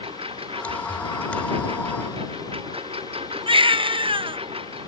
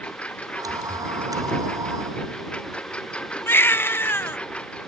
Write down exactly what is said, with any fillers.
(no speech)